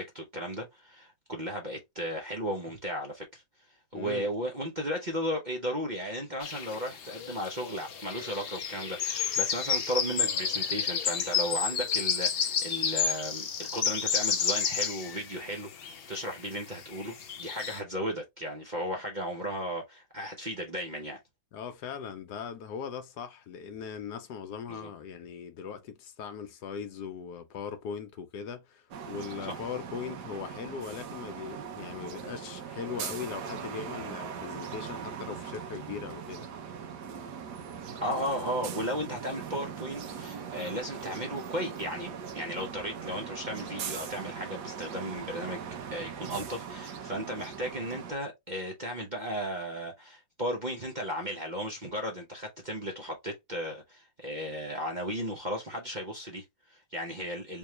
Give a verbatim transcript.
والكلام ده كلها بقت حلوه وممتعه على فكره. و... و... وانت دلوقتي ده ضروري يعني. انت مثلا لو رايح تقدم على شغل مالوش علاقه بالكلام ده، بس مثلا طلب منك برزنتيشن، فانت لو عندك ال... ال... القدره انت تعمل ديزاين حلو وفيديو حلو تشرح بيه اللي انت هتقوله، دي حاجه هتزودك يعني. فهو حاجه عمرها هتفيدك دايما يعني. اه فعلا ده, ده هو ده الصح، لان الناس معظمها يعني دلوقتي بتستعمل سلايدز وباوربوينت وكده، والباوربوينت هو حلو ولكن ما بي يعني ما بيبقاش حلو قوي لو حد بيعمل برزنتيشن حتى لو في شركه كبيره او كده. اه اه اه ولو انت هتعمل باوربوينت آه لازم تعمله كويس يعني. يعني لو اضطريت لو انت مش هتعمل فيديو او تعمل حاجه باستخدام برنامج آه يكون الطف، فانت محتاج ان انت آه تعمل بقى باوربوينت انت اللي عاملها، اللي هو مش مجرد انت خدت تمبلت وحطيت آه عناوين وخلاص محدش هيبص ليه يعني. هي